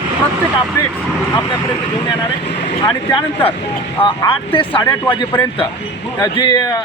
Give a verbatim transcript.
प्रत्येक अपडेट्स आपल्यापर्यंत घेऊन येणार आहे. आणि त्यानंतर आठ ते साडेआठ वाजेपर्यंत जे